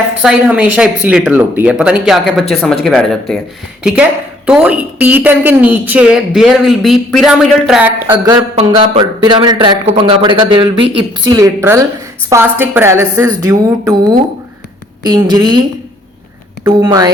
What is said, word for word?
Left side हमेशा ipsilateral होती है, पता नहीं क्या क्या बच्चे समझ के बैठ जाते हैं, ठीक है। तो टी टेन के नीचे there will be pyramidal tract, अगर पंगा पिरामिडल ट्रैक्ट को पंगा पड़ेगा there will be ipsilateral spastic paralysis due to injury to my